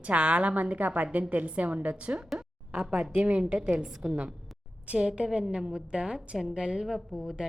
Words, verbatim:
చాలామందికి ఆ పద్యం తెలిసే ఉండొచ్చు. ఆ పద్యం ఏంటో తెలుసుకుందాం. చేతవెన్న ముద్ద చెంగల్వ పూద